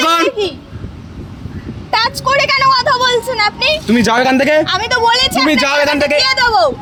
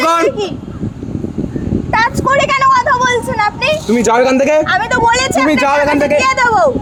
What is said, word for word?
Touch করে কেন কথা বলছেন আপনি? তুমি যাও এখান থেকে। আমি তো বলেছি তুমি যাও এখান থেকে। দিয়ে দেবো।